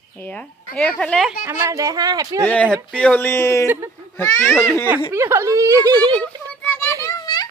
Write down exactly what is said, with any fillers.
এয়া এইফালে আমাৰ দেহা happy Holi happy Holi happy Holi happy Holi